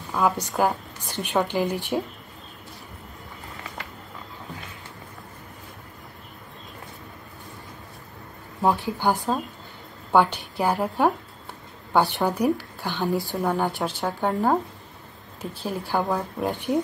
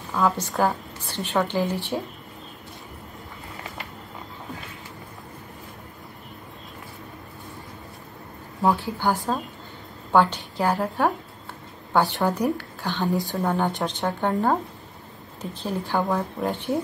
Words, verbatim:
आप इसका स्क्रीनशॉट ले लीजिए। मौखिक भाषा पाठ ग्यारह का पांचवा दिन, कहानी सुनाना, चर्चा करना। देखिए लिखा हुआ है पूरा चीज।